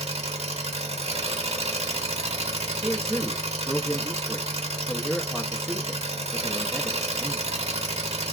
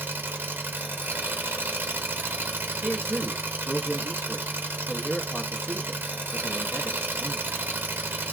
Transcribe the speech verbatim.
Here, too, drove them eastward, from Iroquois to Ceuta, with a Lovetti engine.